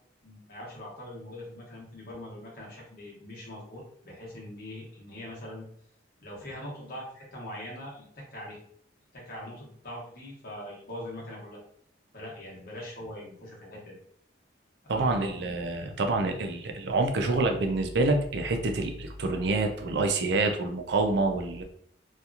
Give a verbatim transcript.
ما يعرفش الاعطال اللي موجوده في المكنه، ممكن يبرمج المكنه بشكل مش مظبوط، بحيث ان دي ان هي مثلا لو فيها نقطه ضعف في حته معينه يتك عليها، يتك على نقطه الضعف دي فيبوظ المكنه كلها. فلا يعني بلاش هو يخش في الحته دي. طبعا ال طبعا ال- العمق شغلك بالنسبه لك حته الالكترونيات والاي سيات والمقاومه وال